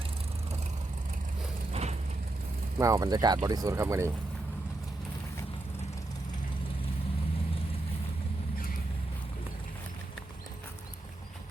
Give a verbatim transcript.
มาเอาบรรยากาศบริสุทธิ์ครับวันนี้